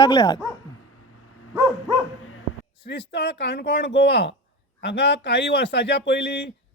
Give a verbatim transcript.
लागल्यात। श्रीस्थळ काणकोण गोवा हांगा काही वर्सांच्या पयलीं